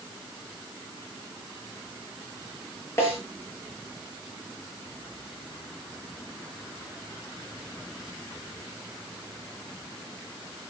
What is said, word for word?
(no speech)